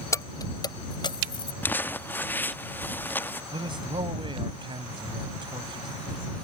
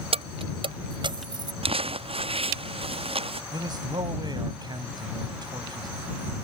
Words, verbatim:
Let us throw away our candles and our torches.